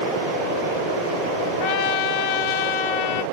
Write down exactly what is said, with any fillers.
(no speech)